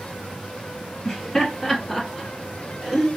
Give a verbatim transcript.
(no speech)